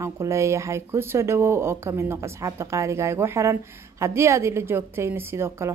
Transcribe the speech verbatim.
aan ku leeyahay ku soo dhawow oo ka mid noqo asxaabta qaaliga igu xiran haddii aad ila joogtayna sidoo kale